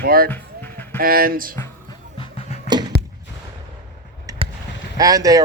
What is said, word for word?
art, and and they are